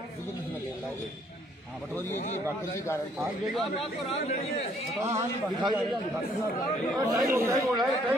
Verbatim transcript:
पटोरी जी बाकी की गारंटी